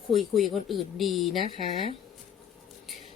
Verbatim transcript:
คุยคุยคนอื่นดีนะคะ